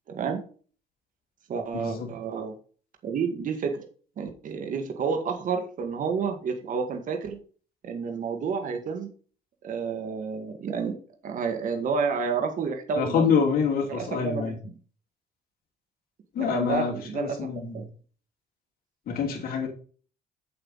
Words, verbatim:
تمام. ف دي دي الفكره دي الفكره هو اتاخر في ان هو يطلع. هو كان فاكر ان الموضوع هيتم آه يعني اللي هو هيعرفوا يحتووا هياخد له يومين ويخلص. ايوه لا ما فيش حاجه اسمها، ما كانش في حاجه